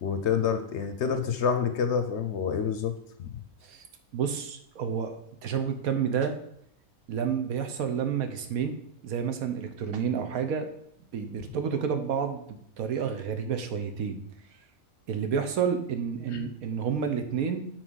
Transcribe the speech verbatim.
وتقدر يعني تقدر تشرح لي كده فاهم هو ايه بالظبط؟ بص، هو التشابك الكمي ده لما بيحصل لما جسمين زي مثلا الكترونين او حاجه بي- بيرتبطوا كده ببعض بطريقه غريبه شويتين. اللي بيحصل ان ان ان هما الاتنين